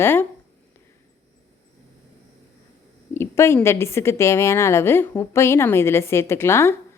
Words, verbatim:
இப்போ இந்த டிஷ்ஷுக்கு தேவையான அளவு உப்பையும் நம்ம இதில் சேர்த்துக்கலாம்.